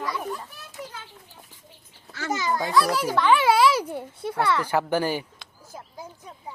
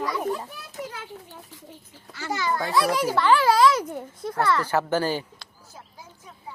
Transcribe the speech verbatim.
সাবধানে।